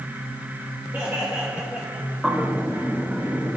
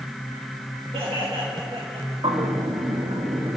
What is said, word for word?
(no speech)